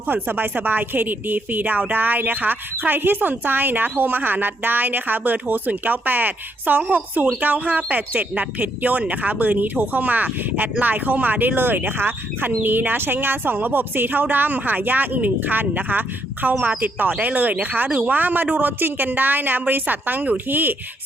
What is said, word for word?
ผ่อนสบายๆเครดิตดีฟรีดาวได้นะคะใครที่สนใจนะโทรมาหานัดได้นะคะเบอร์โทรศูนย์ เก้า แปด สอง หก ศูนย์ เก้า ห้า แปด เจ็ดนัดเพชรยนต์นะคะเบอร์นี้โทรเข้ามาแอดไลน์เข้ามาได้เลยนะคะคันนี้นะใช้งานสองระบบสีเทาดำหายากอีกหนึ่งคันนะคะเข้ามาติดต่อได้เลยนะคะหรือว่ามาดูรถจริงกันได้นะบริษัทตั้งอยู่ที่